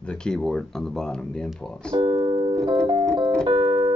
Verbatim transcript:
the keyboard on the bottom, the end pause.